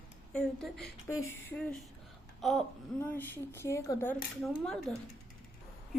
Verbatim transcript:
Evde beş yüz altmış ikiye kadar falan vardı.